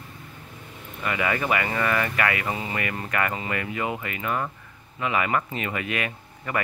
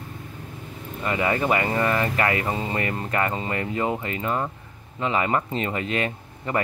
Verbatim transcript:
à, để các bạn cài phần mềm cài phần mềm vô thì nó nó lại mất nhiều thời gian. Các bạn